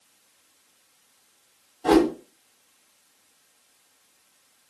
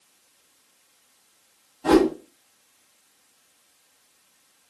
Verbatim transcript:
(no speech)